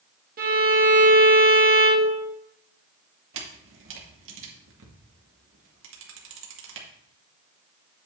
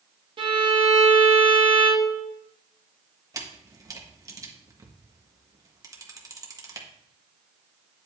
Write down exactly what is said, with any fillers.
(no speech)